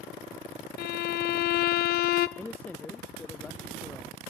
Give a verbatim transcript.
In the center, go to left to the right.